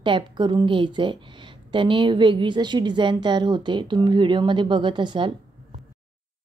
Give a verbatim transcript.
Tap करून घ्यायचं आहे, त्याने वेगळीच अशी डिझाईन तयार होते, तुम्ही व्हिडिओमध्ये बघत असाल।